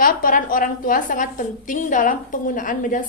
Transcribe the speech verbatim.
Peran orang tua sangat penting dalam penggunaan media